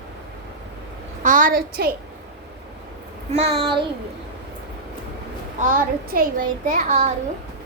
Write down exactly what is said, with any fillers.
ఆరు వచ్చాయి మా ఆరు ఇవి ఆరు వచ్చాయి ఇవైతే ఆరు